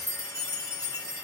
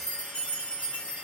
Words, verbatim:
(no speech)